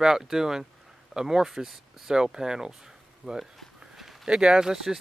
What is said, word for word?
about doing amorphous cell panels. But yeah, guys, that's just